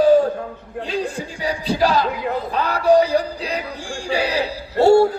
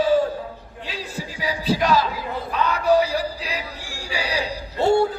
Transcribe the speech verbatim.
예수님의 피가 과거, 현재, 미래 모든